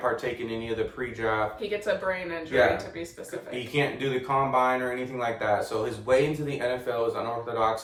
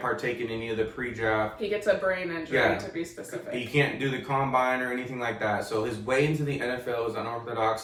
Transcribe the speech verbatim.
partake in any of the pre-draft. He gets a brain injury, yeah. to be specific. He can't do the combine or anything like that. So his way into the N F L is unorthodox.